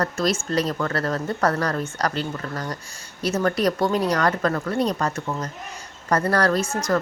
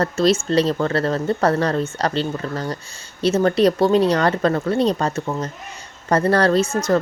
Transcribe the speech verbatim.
பத்து வயசு பிள்ளைங்க போடுறத வந்து பதினாறு வயசு அப்படின்னு போட்டிருந்தாங்க. இதை மட்டும் எப்போவுமே நீங்கள் ஆர்டர் பண்ணக்குள்ளே நீங்கள் பார்த்துக்கோங்க. பதினாறு வயசுன்னு சொல்